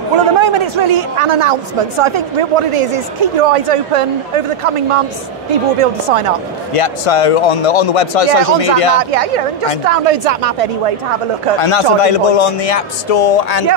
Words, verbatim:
Well, at the moment it's really an announcement, so I think what it is is keep your eyes open. Over the coming months, people will be able to sign up. Yeah, so on the on the website, yeah, social on media. ZapMap, yeah, you know, and just and download ZapMap anyway to have a look at. And that's available points. On the App Store and. Yep.